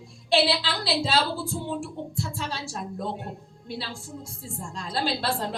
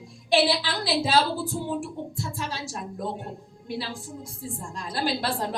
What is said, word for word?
ene anginendaba ukuthi umuntu ukuthatha kanjani lokho mina ngifuna ukusizakala. Amen bazalwane.